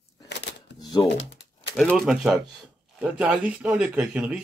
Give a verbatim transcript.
So, los, mein Schatz. Da liegt noch Leckerchen, riecht